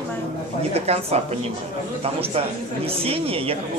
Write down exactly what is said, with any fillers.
Не до конца понимаю, потому что несение я